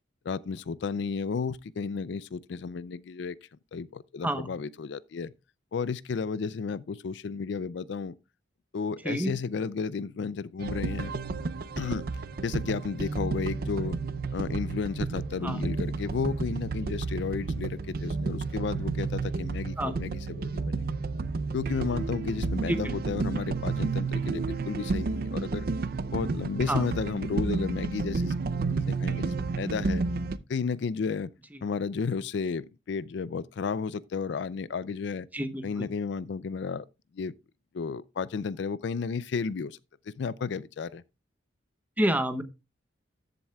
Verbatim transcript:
रात में सोता नहीं है, वो उसकी कहीं न कहीं सोचने-समझने की जो एक क्षमता भी बहुत ज़्यादा हाँ, प्रभावित हो जाती है। और इसके अलावा जैसे मैं आपको सोशल मीडिया पे बताऊँ, तो जी, ऐसे-ऐसे गलत-गलत इन्फ्लुएंसर घूम रहे हैं। जैसा कि आपने देखा होगा एक जो अ, इन्फ्लुएंसर था तरुण हाँ, गिल करके, वो कहीं न कहीं जो स्टेरॉइड्स ले रखे थे उसने और उसके बाद वो कहता था कि मैगी खाओ, हाँ, मैगी से बॉडी बनेगी। जो कि मैं मानता हूँ कि जिसमें जी, मैदा होता है बिल्कुल, और हमारे पाचन तंत्र के लिए बिल्कुल भी सही नहीं है और अगर बहुत लंबे हाँ, समय तक हम रोज़ अगर मैगी जैसी चीज़ें खाएँगे जिसमें मैदा है, कहीं न कहीं जो है जी, हमारा जो है उससे पेट जो है बहुत खराब हो सकता है और आने आगे जो है जी, कहीं न बिल्कुल। कहीं मैं मानता हूँ कि मेरा ये जो पाचन तंत्र है वो कहीं न कहीं फ़ेल भी हो सकता है। तो इसमें आपका क्या विचार है? जी हाँ,